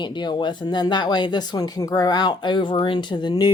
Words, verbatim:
deal with, and then that way this one can grow out over into the new